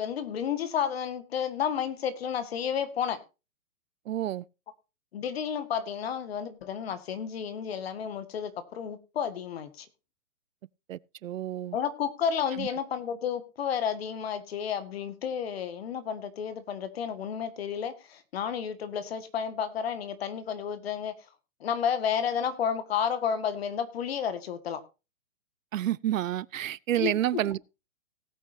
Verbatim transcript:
வந்து பிரிஞ்சி சாதம்ன்ட்டு தான் மைண்ட் செட்ல நான் செய்யவே போனேன். ஓ! திடீர்னு பார்த்தீங்கன்னா, அது வந்து பார்த்தீங்கன்னா, நான் செஞ்சு கிஞ்சு எல்லாமே முடிச்சதுக்கப்புறம் உப்பு அதிகமாயிடுச்சு. அச்சச்சோ! ஏன்னா குக்கர்ல வந்து என்ன பண்றது? உப்பு வேற அதிகமாச்சே அப்டின்ட்டு என்ன பண்றது? ஏது பண்றது? எனக்கு ஒண்ணுமே தெரியல. நானும் YouTubeல சர்ச் பண்ணி பார்க்குறேன். நீங்க தண்ணி கொஞ்சம் ஊத்துங்க. நம்ம வேற எதனா குழம்பு, கார குழம்பு அது மாரி இருந்தா புளிய கரைச்சு ஊத்தலாம். ஆமா. இதுல என்ன பண்றது?